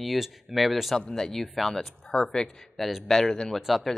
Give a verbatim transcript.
use. Maybe there's something that you found that's perfect, that is better than what's up there.